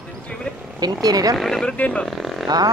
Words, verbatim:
Pinky ni kan? Ada bergen, Pak. Ah.